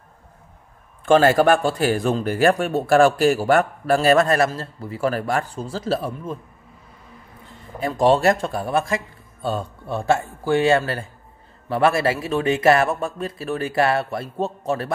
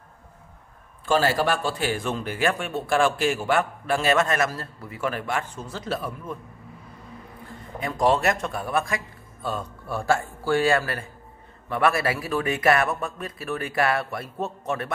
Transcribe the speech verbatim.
Con này các bác có thể dùng để ghép với bộ karaoke của bác đang nghe bass hai lăm nhé. Bởi vì con này bass xuống rất là ấm luôn. Em có ghép cho cả các bác khách ở ở tại quê em đây này. Mà bác ấy đánh cái đôi đê ca, bác bác biết cái đôi đê ca của Anh Quốc, con đấy